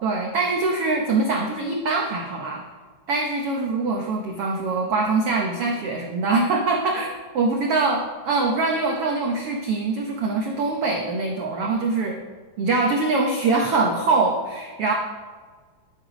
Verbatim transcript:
对，但是就是怎么讲，就是一般还好啦。但是就是如果说，比方说刮风下雨下雪什么的，我不知道，嗯，我不知道你有没有看过那种视频，就是可能是东北的那种，然后就是你知道，就是那种雪很厚，然后